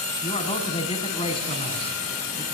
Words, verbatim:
You are going to a different race from us.